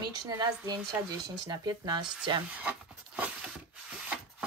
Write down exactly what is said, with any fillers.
Miczny na zdjęcia dziesięć na piętnaście.